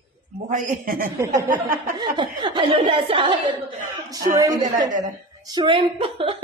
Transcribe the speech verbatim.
Buhay. Ano nasa? Shrimp. Shrimp.